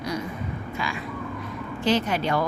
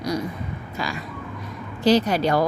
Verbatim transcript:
อืมค่ะโอเคค่ะเดี๋ยว